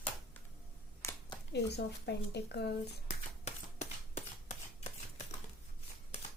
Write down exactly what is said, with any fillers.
Ace of Pentacles,